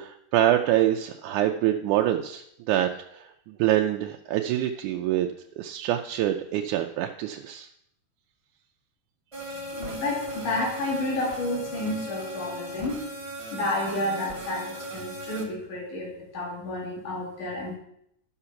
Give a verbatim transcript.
prioritize hybrid models that blend agility with structured H R practices. But that hybrid approach seems so promising. The idea that scientists can still be creative without burning out their